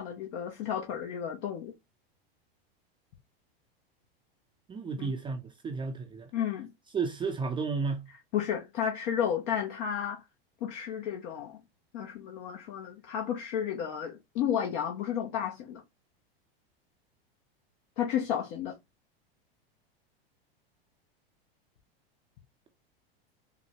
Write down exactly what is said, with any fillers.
的这个四条腿的这个动物。陆地上的四条腿的，嗯，是食草动物吗？不是，它吃肉，但它不吃这种叫什么东西说呢？它不吃这个鹿啊羊，不是这种大型的，它吃小型的。